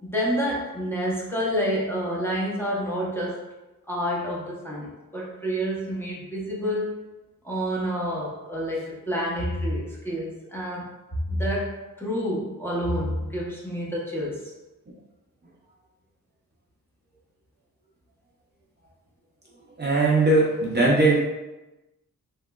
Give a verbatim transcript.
then the Nazca li- uh, lines are not just art of the science, but prayers made visible on uh, uh, like planetary scales, and that through alone gives me the chills. And uh, then they